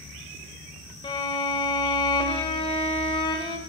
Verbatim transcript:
(no speech)